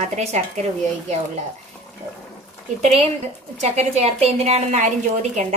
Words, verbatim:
മാത്രമേ ശർക്കര ഉപയോഗിക്കാവുള്ളൂ. ഇത്രയും ചക്കര ചേർത്ത് എന്തിനാണെന്ന് ആരും ചോദിക്കണ്ട.